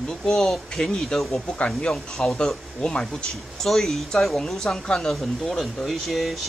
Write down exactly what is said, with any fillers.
如果便宜的我不敢用，好的我买不起，所以在网络上看了很多人的一些